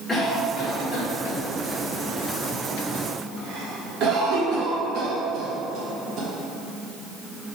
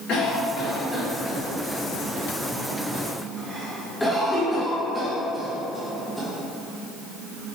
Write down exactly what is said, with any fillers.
(no speech)